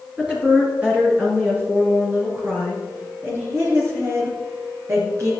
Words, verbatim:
But the bird uttered only a forlorn little cry, and hid his head again